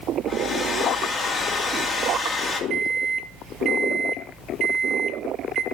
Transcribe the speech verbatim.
(no speech)